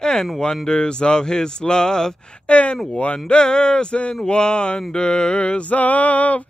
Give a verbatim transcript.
and wonders of his love, and wonders and wonders of